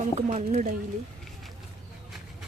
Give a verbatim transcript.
നമുക്ക് മണ്ണിടാം ഇതിൽ.